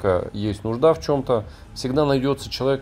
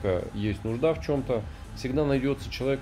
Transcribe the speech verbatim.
есть нужда в чем-то, всегда найдется человек,